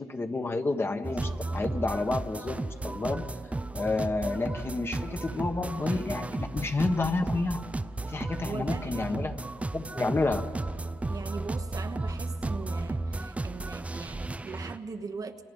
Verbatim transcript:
فكرة إن هو هيقضي عليه مست... هيقضي على بعض الوظائف مستقبلا، آه لكن مش فكرة إن هو برضه إيه يعني لا مش هيقضي عليها كلها، في حاجات إحنا ممكن نعملها ممكن يعملها. يعني بص أنا بحس إن إن لحد دلوقتي